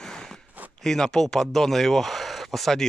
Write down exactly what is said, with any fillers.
И на пол поддона его посадил.